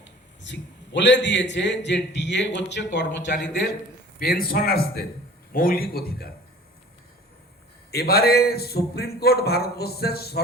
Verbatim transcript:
বলে দিয়েছে যে ডিএ হচ্ছে কর্মচারীদের পেনশনার্সদের মৌলিক অধিকার। এবারে সুপ্রিম কোর্ট ভারতবর্ষের